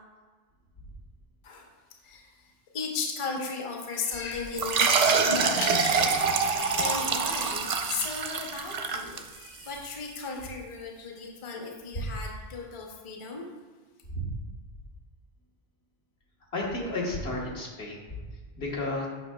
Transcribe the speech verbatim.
Each country offers something unique. So what about you? What three country route would you plan if you had total freedom? I think I'd start in Spain because